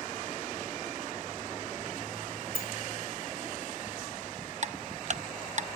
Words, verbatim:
(no speech)